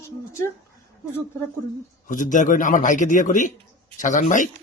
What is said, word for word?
হুজুর দেখা করি আমার ভাইকে দিয়ে করি শাহজাহান ভাই।